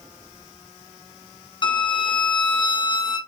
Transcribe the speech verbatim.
(no speech)